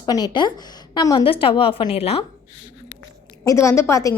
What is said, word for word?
பண்ணிவிட்டு நம்ம வந்து ஸ்டவ் ஆஃப் பண்ணிடலாம். இது வந்து பார்த்திங்கன்னா